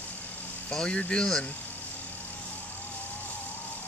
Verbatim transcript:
If all you're doing